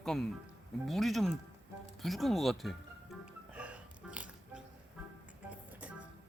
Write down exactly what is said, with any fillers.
약간 물이 좀 부족한 것 같아.